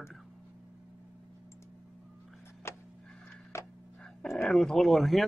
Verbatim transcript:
And with a little enhancement,